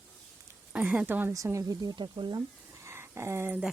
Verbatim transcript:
তোমাদের সঙ্গে ভিডিওটা করলাম।